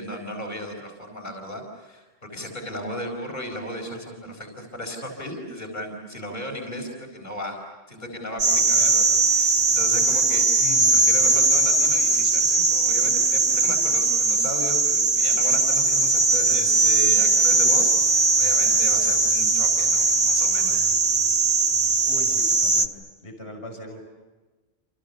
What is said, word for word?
No, no lo veo de otra forma, la verdad, porque siento que la voz del burro y la voz de Sean son perfectas para ese papel. Entonces, en plan, si lo veo en inglés, siento que no va, siento que no va con mi cabeza. Entonces, como que mmm, prefiero verlo todo en latino. Y si Scherzer obviamente tiene problemas con los, con los audios, que, que ya no van a estar los mismos actores, este, actores de voz, obviamente va a ser un choque, ¿no? Más o menos. Uy, sí, totalmente. Literal va a ser